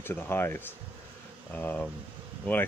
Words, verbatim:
to the hives. Um, when I